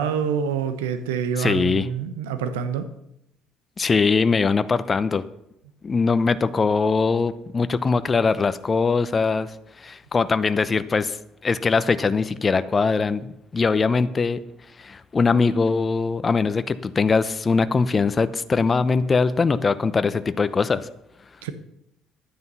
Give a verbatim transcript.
o que te Sí, iban apartando? sí, me iban apartando. No me tocó mucho como aclarar las cosas, como también decir, pues, es que las fechas ni siquiera cuadran. Y obviamente un amigo, a menos de que tú tengas una confianza extremadamente alta, no te va a contar ese tipo de cosas. Sí.